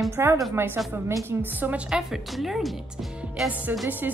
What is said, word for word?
I'm proud of myself for making so much effort to learn it. Yes, so this is